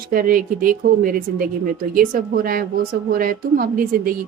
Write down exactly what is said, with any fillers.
कर रहे हैं कि देखो मेरी ज़िंदगी में तो ये सब हो रहा है, वो सब हो रहा है, तुम अपनी ज़िंदगी